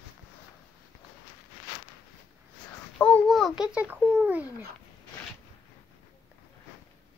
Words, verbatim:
Oh, look, it's a coin.